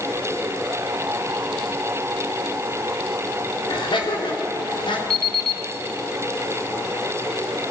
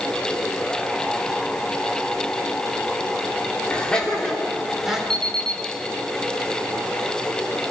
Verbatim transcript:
(no speech)